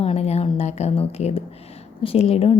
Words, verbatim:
ആണ് ഞാൻ ഉണ്ടാക്കാൻ നോക്കിയത്. പക്ഷേ ലഡു